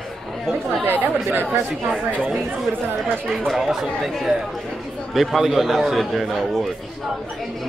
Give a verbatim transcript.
That would have been a press conference. Would have been a press release. But I also think that they probably going to announce it during the awards.